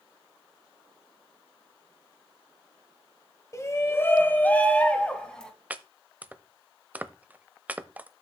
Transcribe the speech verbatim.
(no speech)